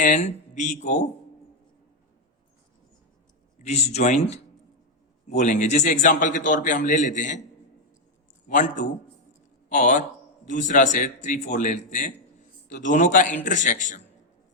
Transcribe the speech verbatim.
And B को disjoint बोलेंगे। जैसे एग्जांपल के तौर पे हम ले लेते हैं वन टू और दूसरा सेट थ्री फोर ले लेते हैं, तो दोनों का इंटरसेक्शन